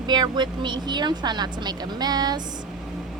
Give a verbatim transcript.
Bear with me here. I'm trying not to make a mess.